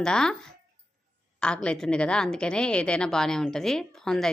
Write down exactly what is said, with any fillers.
ఆకలి అవుతుంది కదా, అందుకనే ఏదైనా బాగానే ఉంటుంది.